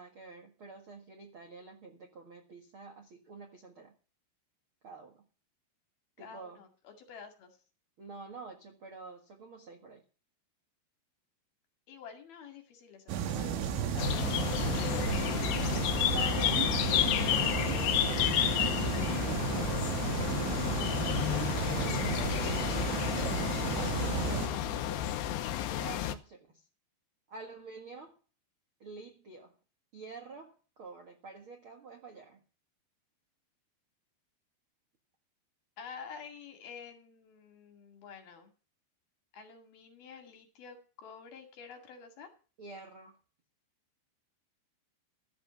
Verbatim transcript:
nada que ver, pero sabes que en Italia la gente come pizza así, una pizza entera, cada uno. Cada Tipo, uno, ocho pedazos. no, no ocho, pero son como seis por ahí. Igual y no es difícil eso. Opciones. Aluminio, litio, hierro, cobre. Parece que acá puedes fallar. Ay, en... bueno, aluminio, litio, cobre, ¿y qué era otra cosa? Hierro.